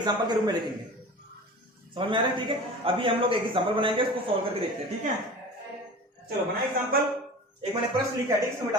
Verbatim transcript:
Example के रूप में लिखेंगे। समझ में आ रहा है? ठीक है, अभी हम लोग एक एग्जांपल बनाएंगे, उसको सॉल्व करके देखते हैं। ठीक है, चलो बनाए एग्जांपल। एक मैंने प्रश्न लिखा है, ठीक है,